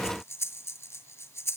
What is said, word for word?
(no speech)